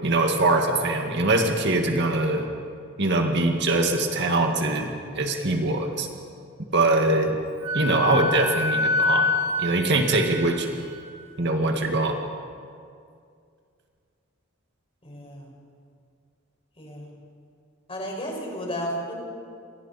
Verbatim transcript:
you know, as far as a family, unless the kids are gonna, you know, be just as talented as he was. But, you know, I would definitely leave it behind. You know, you can't take it with you, you know, once you're gone. Yeah, yeah. And I guess he would have